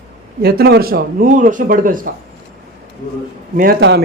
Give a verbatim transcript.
எத்தனை வருஷம்? நூறு வருஷம் படுக்க வச்சிட்டான் மேத்தாமி.